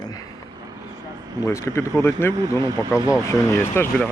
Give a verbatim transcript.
Близько підходити не буду, ну показав, що він є. Теж біля